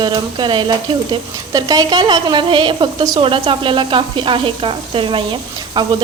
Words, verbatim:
गरम करायला ठेवते. तर काय काय लागणार आहे, फक्त सोडाच आपल्याला काफी आहे का, तर नाही आहे. अगोदर